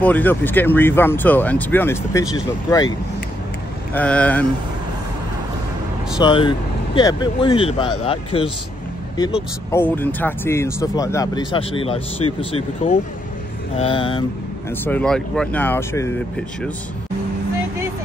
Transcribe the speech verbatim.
Boarded up, it's getting revamped up, and to be honest, the pictures look great. Um, so yeah, a bit wounded about that because it looks old and tatty and stuff like that, but it's actually like super super cool. Um, and so like right now I'll show you the pictures.